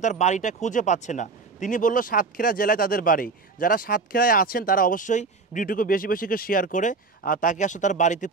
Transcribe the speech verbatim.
তার বাড়িটা খুঁজে পাচ্ছে না। তিনি বলল সাতক্ষীরা জেলায় তাদের বাড়ি। যারা সাতক্ষীরায় আছেন তারা অবশ্যই ভিডিওটিকে বেশি বেশি করে শেয়ার করে তাকে আসলে তার বাড়িতে